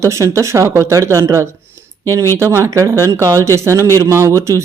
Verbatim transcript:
సంతోషంతో షాక్ అవుతాడు ధనరాజ్. నేను మీతో మాట్లాడాలని కాల్ చేశాను, మీరు మా ఊరు చూసి